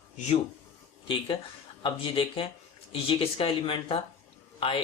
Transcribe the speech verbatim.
u, ठीक है। अब ये देखें ये किसका एलिमेंट था, i